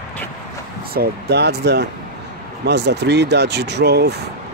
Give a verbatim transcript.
So that's the Mazda three that you drove